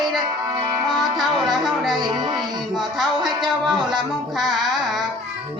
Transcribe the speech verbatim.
หมอเท่าละเท่าใดหมอเท่าให้เจ้าเว้าละมงคา